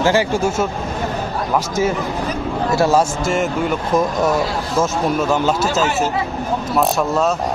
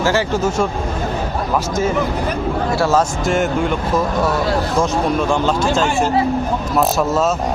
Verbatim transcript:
দেখা একটু দুশো লাস্টে, এটা লাস্টে দুই লক্ষ দশ পনেরো দাম লাস্টে চাইছে। মাশাআল্লাহ।